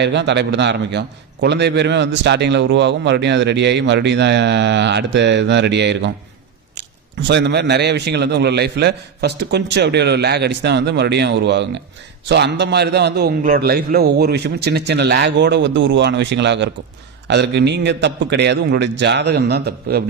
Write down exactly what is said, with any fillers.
இருக்கும், தலைப்பட்டு தான் ஆரம்பிக்கும். குழந்தை பேருமே வந்து ஸ்டார்டிங்கில் உருவாகும், மறுபடியும் அது ரெடியாகி மறுபடியும் தான் அடுத்த இதுதான் ரெடி ஆகிருக்கும். ஸோ இந்த மாதிரி நிறைய விஷயங்கள் வந்து உங்களோட லைஃப்பில் ஃபஸ்ட்டு கொஞ்சம் அப்படியே ஒரு லேக் அடிச்சு தான் வந்து மறுபடியும் உருவாகுங்க. ஸோ அந்த மாதிரி தான் வந்து உங்களோட லைஃப்பில் ஒவ்வொரு விஷயமும் சின்ன சின்ன லேகோடு வந்து உருவான விஷயங்களாக இருக்கும். அதற்கு நீங்கள் தப்பு கிடையாது, உங்களுடைய ஜாதகம் தான் தப்பு அப்படி